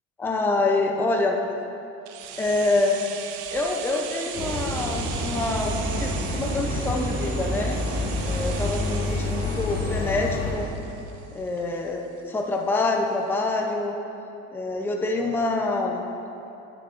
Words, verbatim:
Ai, olha, é, eu, eu tenho uma, uma, tive uma transição de vida, né? É, eu estava num ritmo muito frenético, é, só trabalho, trabalho, é, e eu dei uma,